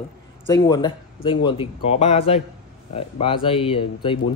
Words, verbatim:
Dây nguồn đây, dây nguồn thì có ba dây. Đấy, ba dây dây bốn